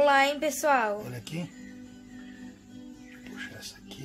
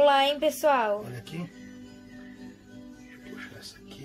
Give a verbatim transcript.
Olá, hein, pessoal? Olha aqui.